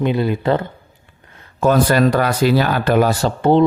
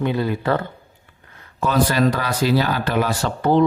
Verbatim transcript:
mililiter. Konsentrasinya adalah sepuluh